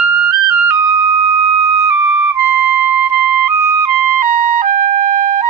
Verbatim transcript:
(no speech)